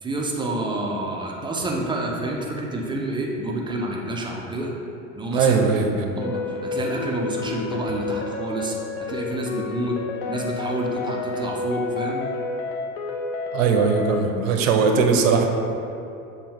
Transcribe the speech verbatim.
في يا اسطى، انت اصلا فا- فهمت فكره الفيلم ايه؟ ان هو بيتكلم عن الجشع وكده. ان هو ايوه مثلا ايوه ايه، ايوه. طبق هتلاقي الاكل ما بيوصلش للطبقه اللي تحت خالص، هتلاقي في ناس بتموت، ناس بتحاول تطلع تطلع فوق، فاهم؟ ايوه ايوه كمل، شوقتني الصراحه.